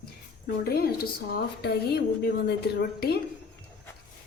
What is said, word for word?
ನೋಡ್ರಿ ಎಷ್ಟು ಸಾಫ್ಟಾಗಿ ಉಬ್ಬಿ ಬಂದೈತಿ ರೊಟ್ಟಿ.